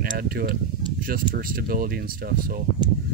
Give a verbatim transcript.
add to it just for stability and stuff. So